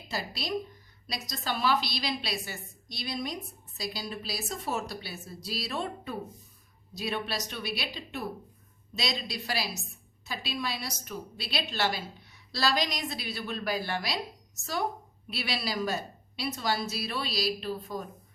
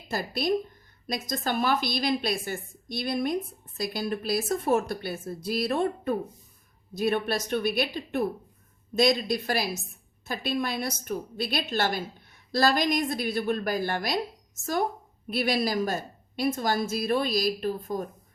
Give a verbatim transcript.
thirteen. Next sum of even places. Even means second place, fourth place. zero, two. zero plus two we get two. Their difference thirteen minus two we get eleven. eleven is divisible by eleven. So given number means one zero eight two four.